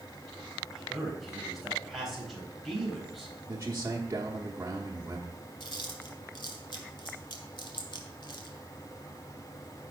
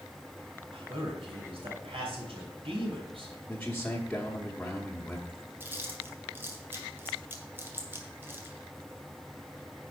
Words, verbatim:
Hurricane is the passage of dealers. Then she sank down on the ground and wept.